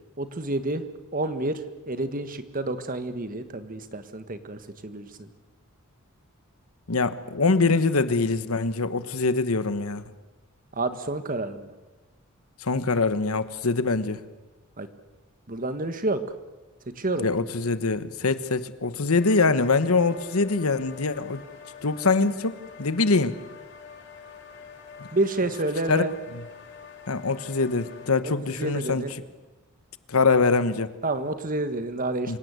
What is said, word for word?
otuz yedi, on bir. Elediğin şıkta doksan yedi idi. Tabii istersen tekrar seçebilirsin. Ya on birinci de değiliz bence. otuz yedi diyorum ya. Abi son karar. Son kararım ya. otuz yedi bence. Ay, buradan dönüşü yok. Seçiyorum. Ya otuz yedi. Seç seç. otuz yedi yani. Bence o otuz yedi yani. Diğer doksan yedi çok ne bileyim. Bir şey söyle. Çıkar... Ha, otuz yedi. Daha çok düşünürsem karar veremeyeceğim. Tamam otuz yedi dedin. Daha değişti.